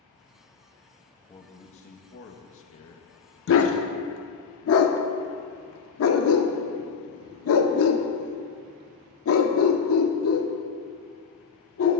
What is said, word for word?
or releasing for the spirit.